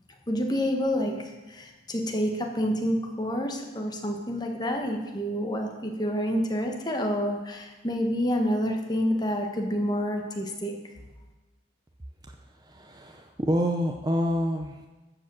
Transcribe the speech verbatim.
Would you be able like to take a painting course or something like that if you well if you are interested, or maybe another thing that could be more artistic? Well, um,